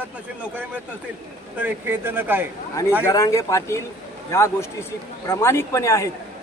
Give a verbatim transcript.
नसेल, नोकऱ्या मिळत नसतील तर हे खेदजनक आहे. आणि जरांगे पाटील ह्या गोष्टीशी प्रामाणिकपणे आहेत.